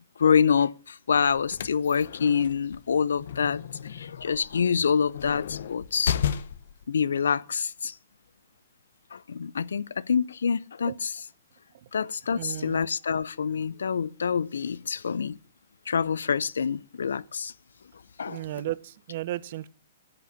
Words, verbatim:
growing up while I was still working, all of that. Just use all of that, but be relaxed. Um, I think I think yeah, that's that's that's the Mm, lifestyle for me. That would that would be it for me. Travel first, then relax. yeah, that's yeah, that's interesting.